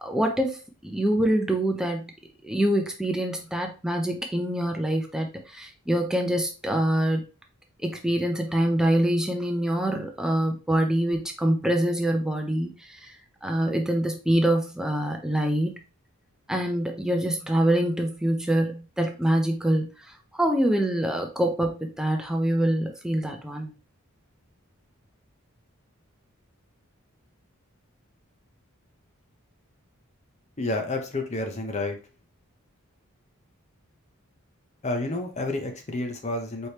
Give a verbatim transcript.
What if you will do that, you experience that magic in your life, that you can just uh, experience a time dilation in your uh, body which compresses your body uh, within the speed of uh, light, and you're just traveling to future, that magical, how you will uh, cope up with that, how you will feel that one? Yeah, absolutely, you are saying right. Uh, you know, every experience was, you know,